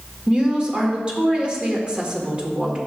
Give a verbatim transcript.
Mules are notoriously accessible to water